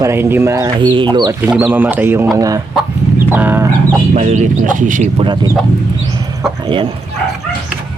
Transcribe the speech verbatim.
para hindi mahihilo at hindi mamamatay yung mga uh, maliliit na sisipo natin. Ayan.